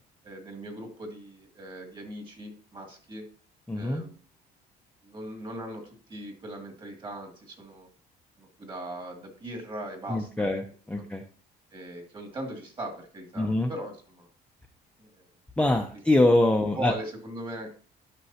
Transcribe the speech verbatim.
eh, nel mio gruppo di, eh, di amici maschi, eh, Mhm. non, non hanno tutti quella mentalità, anzi sono, sono più da, da birra e Ok, basta, ok. capito? E che ogni tanto ci sta, per carità, Mhm. però insomma, eh, Ma li- ci io, vuole eh, secondo me.